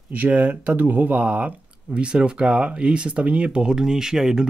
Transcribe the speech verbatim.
že ta druhová výsadovka, její sestavení je pohodlnější a